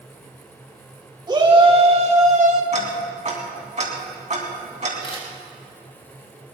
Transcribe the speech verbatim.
(no speech)